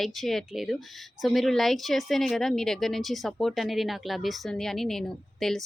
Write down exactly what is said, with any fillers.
Like చేయట్లేదు. So మీరు like చేస్తేనే కదా మీ దగ్గర నుంచి సపోర్ట్ అనేది నాకు లభిస్తుంది అని నేను తెలుసు